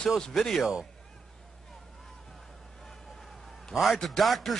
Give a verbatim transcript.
Video. All right, the doctor's